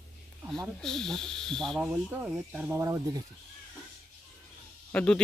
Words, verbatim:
আমার তো বাবা বলতো, তার বাবার আবার দেখেছে দু